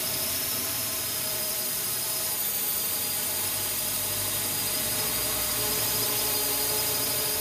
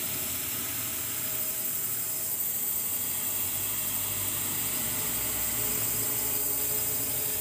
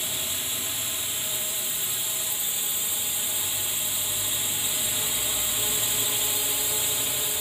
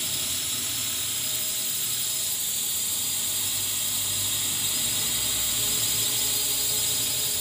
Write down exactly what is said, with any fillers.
(no speech)